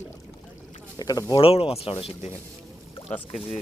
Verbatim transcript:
একটা বড় বড় মাছ লাউড়া শিখ দেখেন পাঁচ কেজি